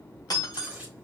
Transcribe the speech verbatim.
(no speech)